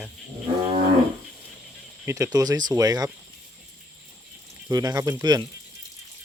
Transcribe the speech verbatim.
มีแต่ตัวสวยๆครับดูนะครับเพื่อนๆ